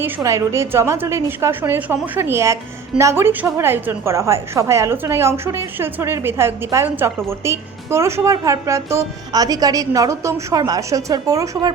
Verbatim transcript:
সোনাই রোডে জমা জলে নিষ্কাশনের সমস্যা নিয়ে এক নাগরিক সভার আয়োজন করা হয়। সভায় আলোচনায় অংশ নেন শিলচরের বিধায়ক দীপায়ন চক্রবর্তী, পৌরসভার ভারপ্রাপ্ত আধিকারিক নরোত্তম শর্মা, শিলচর পৌরসভার